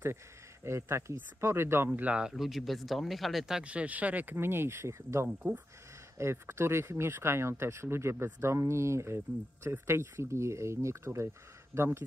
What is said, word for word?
taki spory dom dla ludzi bezdomnych, ale także szereg mniejszych domków, w których mieszkają też ludzie bezdomni. W tej chwili niektóre domki